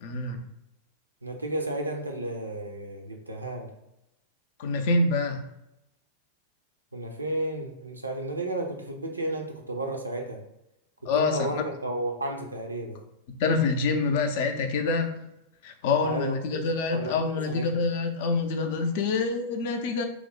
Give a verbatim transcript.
امم. نتيجة سعيدة، انت اللي جبتها لي. كنا فين بقى؟ كنا فين ساعة النتيجة؟ انا كنت في البيت هنا، انت كنت بره ساعتها. كنت اه، انت وانا انت ساعتها وحمزة تقريبا. كنت انا في الجيم بقى ساعتها كده. اول ما ايوه النتيجه كنت طلعت كنا اول ما النتيجه ساعتها. طلعت اول ما النتيجه طلعت النتيجه